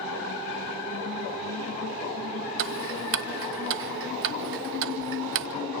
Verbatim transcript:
(no speech)